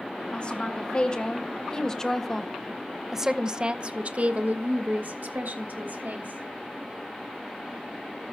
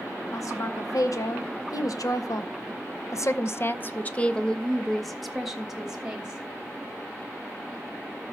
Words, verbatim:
asked Uncle Pedro. He was joyful, a circumstance which gave a lugubrious expression to his face.